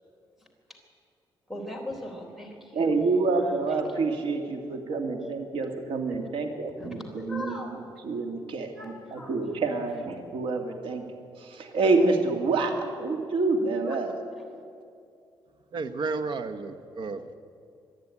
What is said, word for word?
Well, that was all. Thank you. Hey, you're welcome. I appreciate you for coming. Thank you for coming and thank you for coming. Cat, Uncle Charlie, whoever. Thank you. Hey, Mister Wow. Who do that? Hey, Grand Rising. Uh,